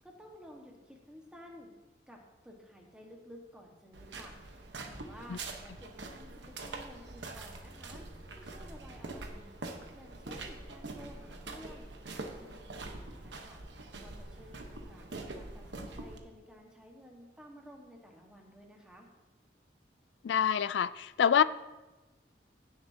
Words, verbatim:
ก็ต้องลองหยุดคิดสั้นๆกับฝึกหายใจลึกๆก่อนซื้อค่ะว่าจะเก็บเงินที่จะต้องลงทุนก่อนนะคะเพื่อระบายอารมณ์อย่างเช่นการโทรหาเพื่อนนะคะก็จะช่วยในการตัดสินใจในการใช้เงินตามอารมณ์ในแต่ละวันด้วยนะคะได้เลยค่ะแต่ว่า